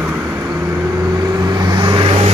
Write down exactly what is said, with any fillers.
(no speech)